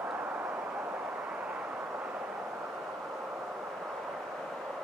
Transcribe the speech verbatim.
(no speech)